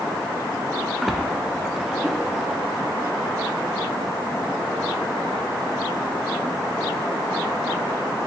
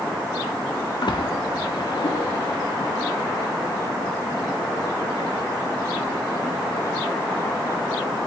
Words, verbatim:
(no speech)